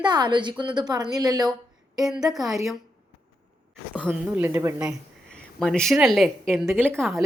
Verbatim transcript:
എന്താ ആലോചിക്കുന്നത് പറഞ്ഞില്ലല്ലോ, എന്താ കാര്യം? ഒന്നുമില്ല എൻ്റെ പെണ്ണെ, മനുഷ്യനല്ലേ, എന്തെങ്കിലുമൊക്കെ